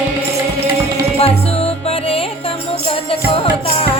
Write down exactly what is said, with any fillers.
పశుపరేతము గదకోత